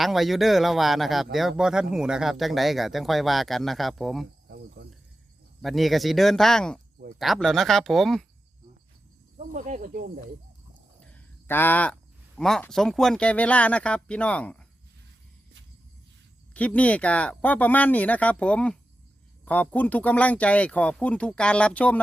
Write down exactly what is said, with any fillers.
ตั้งไว้อยู่เด้อละวานะครับเดี๋ยวบ่ท่านหูนะครับจังใดก็จังค่อยว่ากันนะครับผมบัดนี้ก็สิเดินทางกลับแล้วนะครับผมต้องมาใกล้กับโจมไหนกะเหมาะสมควรแก่เวลานะครับพี่น้องคลิปนี้กะพอประมาณนี้นะครับผมขอบคุณทุกกำลังใจขอบคุณทุกการรับชม